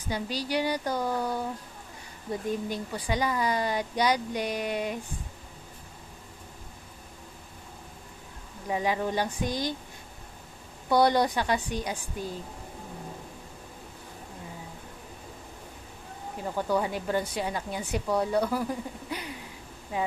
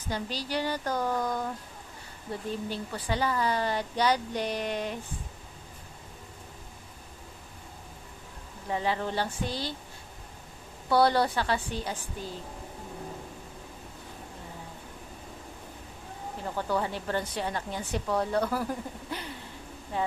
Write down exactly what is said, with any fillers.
ng video na to. Good evening po sa lahat. God bless. Lalaro lang si Polo saka si Astig. Yan. Kinukutuhan ni Bronze yung anak niyan si Polo.